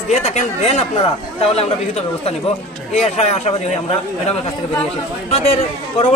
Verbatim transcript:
দিয়ে থাকেন দেন আপনারা, তাহলে আমরা বিহিত ব্যবস্থা নিব এই আশায় আশাবাদী হয়ে আমরা ম্যাডামের কাছ থেকে বেরিয়ে এসেছি। আমাদের